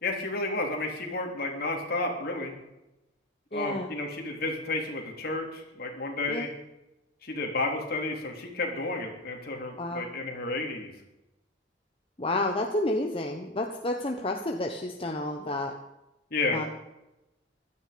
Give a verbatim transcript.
Yeah, she really was. I mean, she worked like nonstop, really. Um, Yeah. you know, she did visitation with the church. Like one Yeah. day, she did Bible study, so she kept doing it until her like Wow. in her eighties. Wow, that's amazing. That's that's impressive that she's done all of that. Yeah. Um